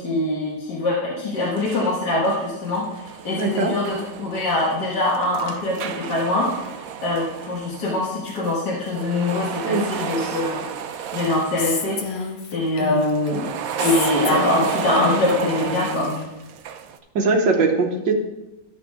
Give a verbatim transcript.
qui, qui, voulait, qui a voulu commencer la boxe justement. Et c'était dur de trouver euh, déjà un, un club qui n'était pas loin. Euh, pour justement, si tu commences quelque chose de nouveau, c'était aussi de l'intéresser. Et, euh, et un, un, un club qui est bien, quoi. C'est vrai que ça peut être compliqué